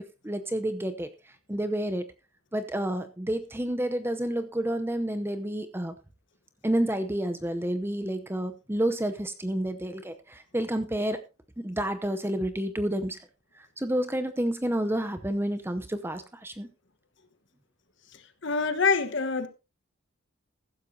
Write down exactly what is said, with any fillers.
if let's say they get it and they wear it, but uh, they think that it doesn't look good on them, then there'll be uh, an anxiety as well. There'll be like a low self-esteem that they'll get. They'll compare that uh, celebrity to themselves. So those kind of things can also happen when it comes to fast fashion. Uh, right. Uh,